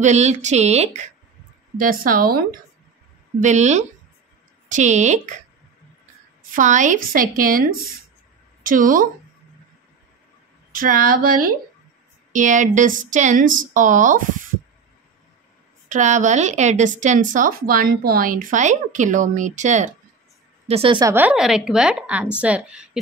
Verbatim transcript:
will take, the sound will take five seconds to travel a distance of travel a distance of one point five kilometer. This is our required answer. If